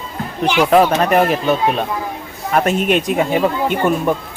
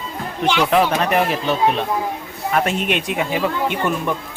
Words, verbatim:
तू छोटा होता ना तेव्हा घेतलं होत तुला. आता ही घ्यायची का? हे बघ ही खोलून बघ.